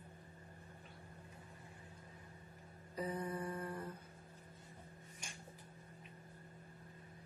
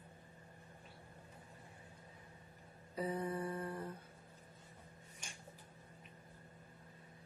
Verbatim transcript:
Äh